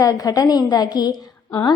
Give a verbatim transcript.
ಘಟನೆಯಿಂದಾಗಿ ಆ